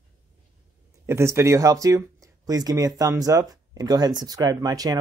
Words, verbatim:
If this video helped you, please give me a thumbs up and go ahead and subscribe to my channel.